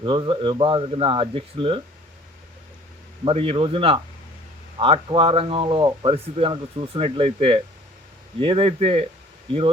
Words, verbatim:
విభాగన అధ్యక్షులు. మరి ఈ రోజున ఆక్వా రంగంలో పరిస్థితి కనుక చూసినట్లయితే ఏదైతే ఈరోజు